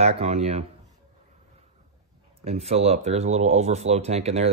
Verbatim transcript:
back on you and fill up. There's a little overflow tank in there